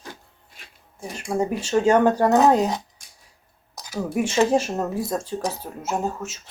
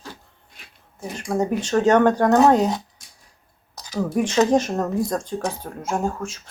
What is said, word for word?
Теж в мене більшого діаметра немає. Ну, більше є, що не влізе в цю кастрюлю. Вже не хочу